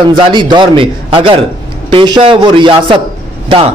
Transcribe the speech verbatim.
जंजाली दौर में अगर पेशा वो रियासत दां